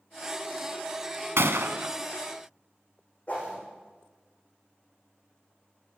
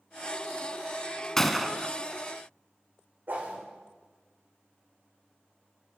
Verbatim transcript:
(no speech)